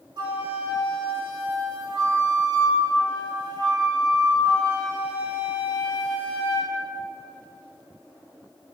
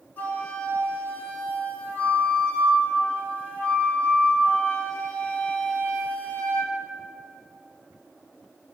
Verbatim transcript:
(no speech)